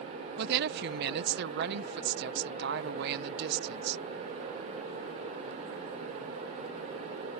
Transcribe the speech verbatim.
Within a few minutes, their running footsteps had died away in the distance.